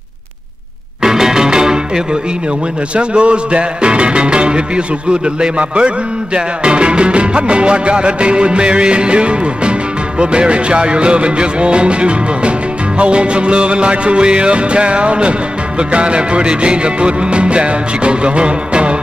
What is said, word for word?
Every evening when the sun goes down, it feels so good to lay my burden down. I know I got a date with Mary Lou, but Mary, child, your loving just won't do. I want some loving like the way uptown, the kind of pretty Jane's are putting down. She goes to hump, hump.